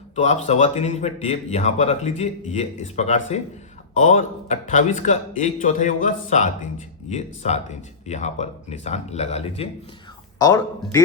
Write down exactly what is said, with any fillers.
तो आप सवा तीन इंच में टेप यहाँ पर रख लीजिए, ये इस प्रकार से, और अट्ठाईस का एक चौथाई होगा सात इंच, ये सात इंच यहाँ पर निशान लगा लीजिए। और